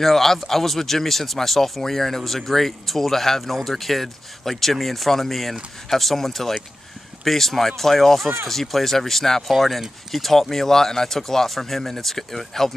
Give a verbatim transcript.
You know, I've, I was with Jimmy since my sophomore year, and it was a great tool to have an older kid like Jimmy in front of me and have someone to like base my play off of, because he plays every snap hard, and he taught me a lot, and I took a lot from him, and it's, it helped me.